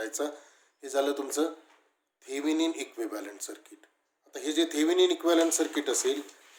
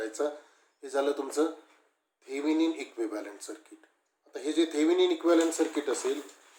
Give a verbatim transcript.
करायचा. हे झालं तुमचं थेवेनिन इक्विव्हॅलंट सर्किट. आता हे जे थेवेनिन इक्विव्हॅलंट सर्किट असेल